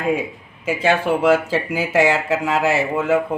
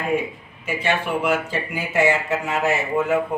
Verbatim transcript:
आहे. त्याच्यासोबत चटणी तयार करणार आहे. ओलं